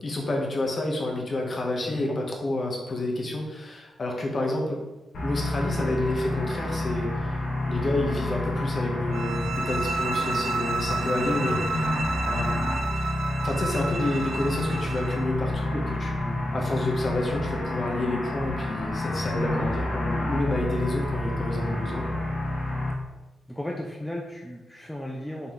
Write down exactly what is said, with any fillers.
Ils sont pas habitués à ça, ils sont habitués à cravacher et pas trop à se poser des questions. Alors que par exemple, l'Australie, ça va être l'effet contraire, c'est les gars, ils vivent un peu plus avec l'état d'esprit, on se laisse un peu aller, mais euh, enfin, tu sais, c'est un peu des, des connaissances que tu vas accumuler partout et que tu, à force d'observation, tu vas pouvoir lier les points et puis ça, ça aide à grandir, ou même à aider les autres quand ils, quand ils en ont besoin. Donc en fait, au final, tu, tu fais un lien entre